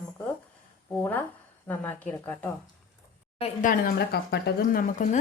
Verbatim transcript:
നമുക്ക് പൂള നന്നാക്കി എടുക്കാം കേട്ടോ. ഇതാണ് നമ്മുടെ കപ്പ. അതും നമുക്കൊന്ന്